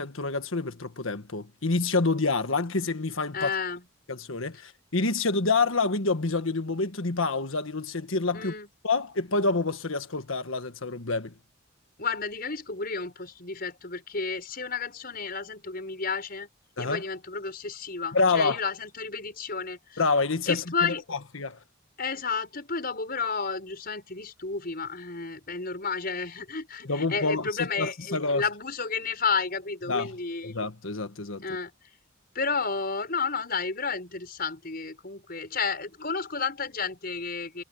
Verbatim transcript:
sento una canzone per troppo tempo. Inizio ad odiarla, anche se mi fa impazzire Eh, la canzone. Inizio ad odiarla, quindi ho bisogno di un momento di pausa, di non sentirla più, mm. e poi dopo posso riascoltarla senza problemi. Guarda, ti capisco pure io ho un po' sto difetto perché se una canzone la sento che mi piace, io poi Ah. divento proprio ossessiva, cioè io Brava, la sento a ripetizione brava, inizia a e sentire la poi soffica. esatto, e poi dopo però giustamente ti stufi, ma eh, è normale, cioè Dopo un è- è- il po' problema senti la è, stessa è cosa. l'abuso che ne fai, capito? Esatto, Quindi esatto, esatto, esatto. eh. Però no, no, dai, però è interessante che comunque, cioè, conosco tanta gente che, che